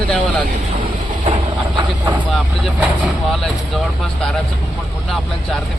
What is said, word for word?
द्यावं लागेल. आपले जे आपले जे फेन्सिंग वॉल आहे जवळपास ताराचं कुंपण पूर्ण आपल्याला चार ते